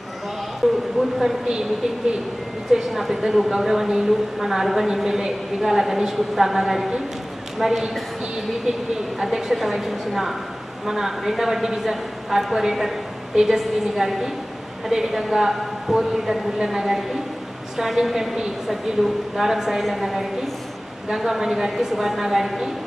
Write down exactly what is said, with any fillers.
booth committee మీటింగ్కి ఇచ్చేసిన పెద్దలు గౌరవనీయులు మన అర్బన్ ఎమ్మెల్యే విగాల గణేష్ గుప్తా అన్న గారికి, మరి ఈ మీటింగ్కి అధ్యక్షత వహించిన మన రెండవ డివిజన్ కార్పొరేటర్ తేజస్విని గారికి, అదేవిధంగా పోల్ లీడర్ గుల్లన్న గారికి, స్టాండింగ్ కమిటీ సభ్యులు దారం సాయిలన్న గారికి, గంగమ్మణి గారికి, సువర్ణ గారికి,